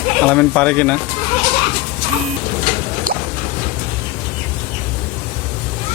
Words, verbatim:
আলামিন পারে কিনা।